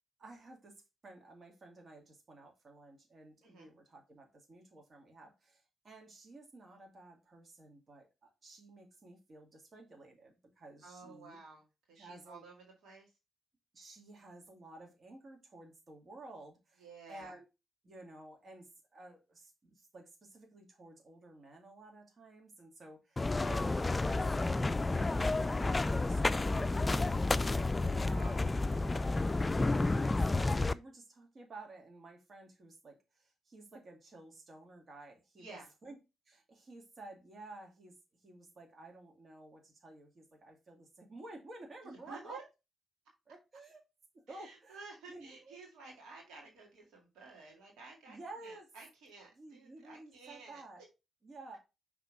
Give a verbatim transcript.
I have this friend, uh, my friend and I just went out for lunch and we Mhm. were talking about this mutual friend we have. And she is not a bad person, but uh, she makes me feel dysregulated because Oh, she wow. 'Cause she's has all a over the place? she has a lot of anger towards the world Yeah. and you know and s- uh, s- s- like specifically towards older men a lot of times and so we were just talking about it and my friend who's like he's like a chill stoner guy he Yeah. was like he said yeah he's he was like I don't know what to tell you he's like I feel the same way when I'm around her so you know He's like, "I gotta go get some bud. Like, I I can't I yes can't he do th I literally said can't." that yeah